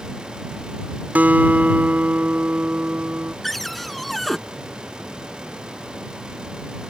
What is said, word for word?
(no speech)